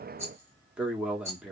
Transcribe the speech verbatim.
Very well then, Barry.